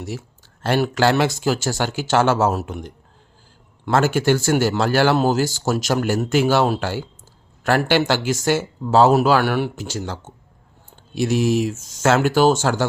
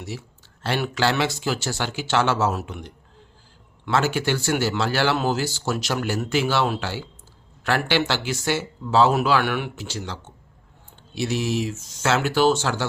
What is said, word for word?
And క్లైమాక్స్కి వచ్చేసరికి చాలా బాగుంటుంది. మనకి తెలిసిందే మలయాళం మూవీస్ కొంచెం లెంతీగా ఉంటాయి, రన్ టైం తగ్గిస్తే బాగుండు అని అనిపించింది నాకు. ఇది ఫ్యామిలీతో సరదాగా